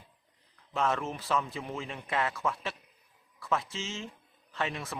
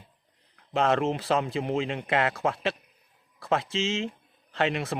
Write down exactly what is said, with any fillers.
bà rùm xòm cho mùi nâng ca khoa tức khoa chi hay nâng